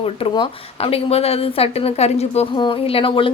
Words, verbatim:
விட்டுருவோம். அப்படிங்கும்போது அது சட்டுன்னு கரிஞ்சு போகும், இல்லைன்னா ஒழுங்கு